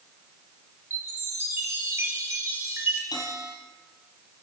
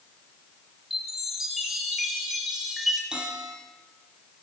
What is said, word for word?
(no speech)